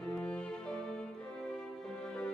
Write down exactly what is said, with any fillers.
(no speech)